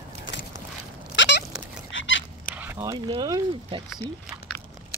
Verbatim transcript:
I know, Pepsi.